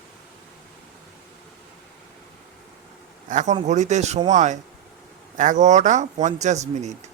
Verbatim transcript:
এখন ঘড়িতে সময় এগারোটা পঞ্চাশ মিনিট।